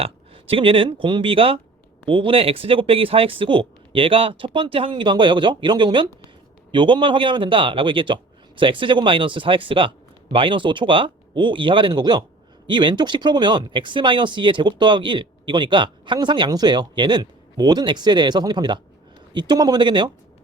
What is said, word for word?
지금 얘는 공비가 오분의 x제곱 빼기 사 엑스고 얘가 첫 번째 항이기도 한 거예요. 그죠? 이런 경우면 요것만 확인하면 된다라고 얘기했죠. 그래서 x제곱 마이너스 사 엑스가 마이너스 오 초가 오 이하가 되는 거고요. 이 왼쪽씩 풀어보면 x 마이너스 이의 제곱 더하기 일 이거니까 항상 양수예요. 얘는 모든 x에 대해서 성립합니다. 이쪽만 보면 되겠네요.